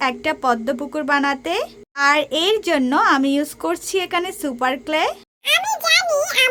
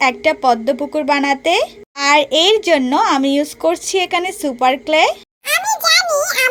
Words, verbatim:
একটা পদ্ম পুকুর বানাতে। আর এর জন্য আমি ইউজ করছি এখানে সুপার ক্লে।